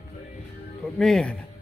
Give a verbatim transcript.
But man,